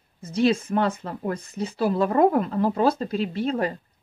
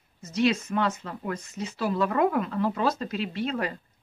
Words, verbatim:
здесь с маслом, ой, с листом лавровым, оно просто перебило